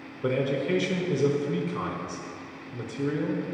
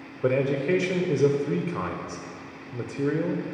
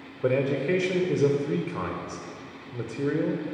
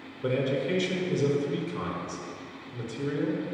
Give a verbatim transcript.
But education is of three kinds: material,